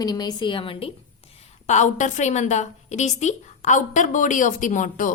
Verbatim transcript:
Minimise ചെയ്യാൻ വേണ്ടി. അപ്പോൾ ഔട്ടർ ഫ്രെയിം എന്താ? It is the outer body of the motor.